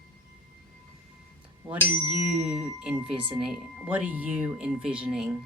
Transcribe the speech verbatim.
What are you envisioning? What are you envisioning